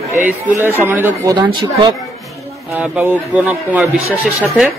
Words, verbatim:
এই স্কুলের সম্মানিত প্রধান শিক্ষক বাবু প্রণব কুমার বিশ্বাসের সাথে